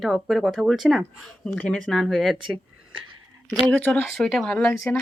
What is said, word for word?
এটা অফ করে কথা বলছি না, ঘেমে স্নান হয়ে যাচ্ছে। যাই হোক চলো, শরীরটা ভালো লাগছে না,